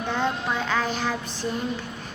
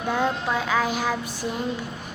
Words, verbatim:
But I have sinned